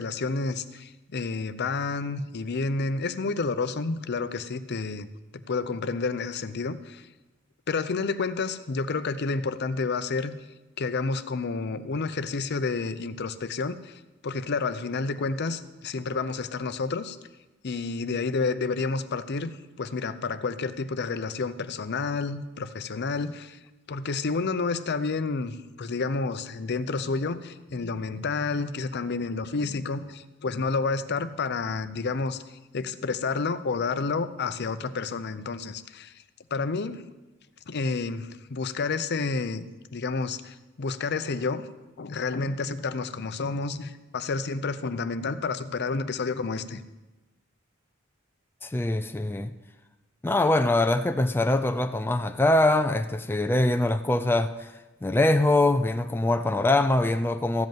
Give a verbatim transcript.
Relaciones eh, van y vienen. Es muy doloroso, claro que sí, te, te puedo comprender en ese sentido. Pero al final de cuentas, yo creo que aquí lo importante va a ser que hagamos como un ejercicio de introspección, porque claro, al final de cuentas siempre vamos a estar nosotros y de ahí debe- deberíamos partir, pues mira, para cualquier tipo de relación personal, profesional, porque si uno no está bien, pues digamos, dentro suyo, en lo mental, quizá también en lo físico, pues no lo va a estar para, digamos, expresarlo o darlo hacia otra persona. Entonces, para mí, eh, buscar ese, digamos, buscar ese yo, realmente aceptarnos como somos, va a ser siempre fundamental para superar un episodio como este. Sí, sí. No, bueno, la verdad es que pensaré otro rato más acá, este, seguiré viendo las cosas de lejos, viendo cómo va el panorama, viendo cómo